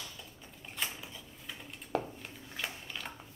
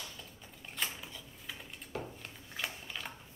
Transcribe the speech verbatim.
(no speech)